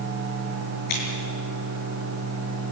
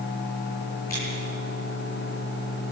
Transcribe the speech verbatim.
(no speech)